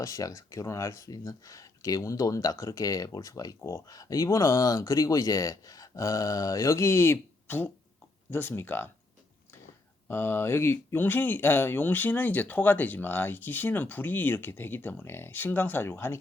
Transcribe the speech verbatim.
시작해서 결혼할 수 있는 이렇게 운도 온다 그렇게 볼 수가 있고, 이분은 그리고 이제 어 여기 부 어떻습니까? 어 여기 용신 아, 용신은 이제 토가 되지만 이 기신은 불이 이렇게 되기 때문에 신강사주고 하니까